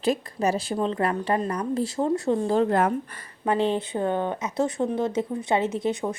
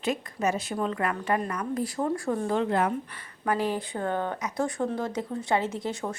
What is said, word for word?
District, ব্যারাসিমল গ্রামটার নাম। ভীষণ সুন্দর গ্রাম, মানে এত সুন্দর দেখুন চারিদিকে